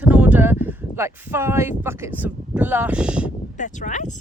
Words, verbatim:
and order like five buckets of blush. That's right.